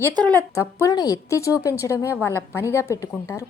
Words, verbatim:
ఇతరుల తప్పులను ఎత్తి చూపించడమే వాళ్ళ పనిగా పెట్టుకుంటారు